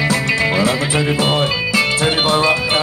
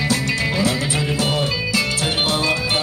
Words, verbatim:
Well, I'm a Teddy boy, Teddy boy rock.